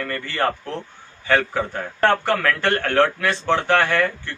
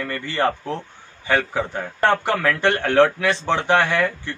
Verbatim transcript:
में भी आपको हेल्प करता है। आपका मेंटल अलर्टनेस बढ़ता है क्योंकि